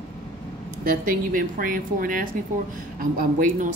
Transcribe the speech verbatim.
That thing you've been praying for and asking for, I'm, I'm waiting on